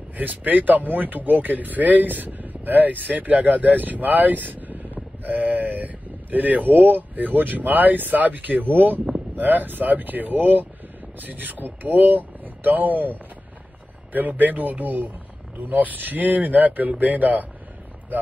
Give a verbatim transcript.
respeita muito o gol que ele fez, né? E sempre agradece demais. É, ele errou, errou demais, sabe que errou, né? Sabe que errou, se desculpou. Então, pelo bem do, do, do nosso time, né? Pelo bem da,